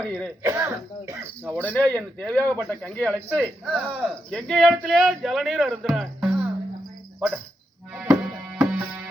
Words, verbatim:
நான் உடனே என் தேவையாகப்பட்ட கங்கையை அழைத்து எங்க இடத்திலே ஜலநீர் அருந்துறேன்.